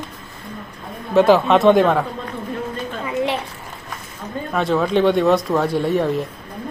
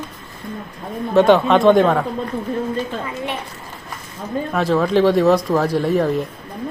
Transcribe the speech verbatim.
બતાવ હાથમાં દે મારા. હા જો આટલી બધી વસ્તુ આજે લઈ આવીએ.